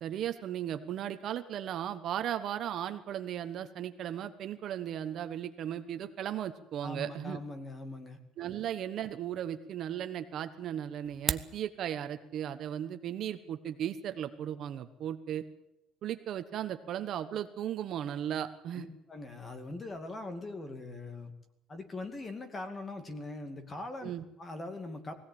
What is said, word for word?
சரியா சொன்னீங்க. முன்னாடி காலத்துலலாம் வாரா வாரம் ஆண் குழந்தையா இருந்தா சனிக்கிழமை, பெண் குழந்தையா இருந்தா வெள்ளிக்கிழமை இப்படி ஏதோ கிழமை வச்சுக்குவாங்க. ஆமா, ஆமாங்க, ஆமாங்க. நல்லா எண்ணெய் ஊற வச்சு நல்லெண்ணெய் காய்ச்சின நல்லெண்ணெய சீயக்காய அரைச்சு, அத வந்து வெந்நீர் போட்டு கெய்சர்ல போடுவாங்க. போட்டு குளிக்க வச்சா அந்த குழந்தை அவ்ளோ தூங்குமாம் நல்லா. கண்டிப்பாங்க. அது வந்து அதெல்லாம் வந்து ஒரு அதுக்கு வந்து என்ன காரணம்னா வச்சுங்களேன், இந்த கால ம். அதாவது நம்ம க